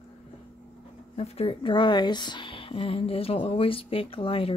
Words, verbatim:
after it dries, and it'll always bake lighter.